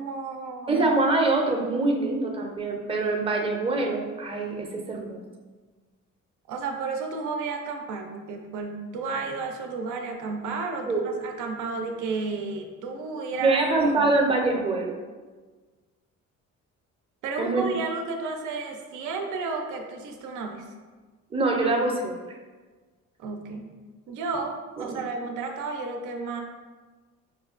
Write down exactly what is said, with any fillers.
En San Juan hay otro muy lindo también, pero en Valle Bueno, ay, ese es hermoso. O sea, por eso tu hobby es acampar, porque por- tú has ido a esos lugares a acampar o tú no has Sí. acampado de que tú ir a Yo he la... acampado en Valle Bueno. Pero Es un hobby muy- algo que tú haces siempre o que tú hiciste una vez. No, yo lo hago siempre. Ok. Yo, o sea, lo de montar a caballo, lo que más